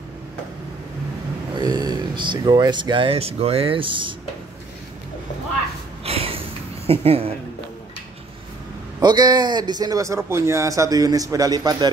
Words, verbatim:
Si Goes guys, Goes. Oke, di sini Baskoro punya satu unit sepeda lipat dari